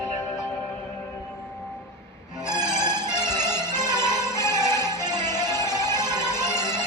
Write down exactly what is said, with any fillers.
(no speech)